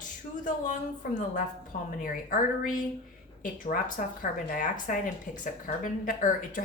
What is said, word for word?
to the lung from the left pulmonary artery. It drops off carbon dioxide and picks up carbon, di- or it drops